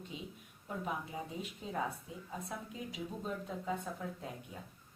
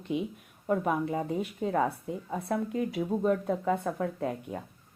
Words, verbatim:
की और बांग्लादेश के रास्ते असम के डिब्रूगढ़ तक का सफ़र तय किया।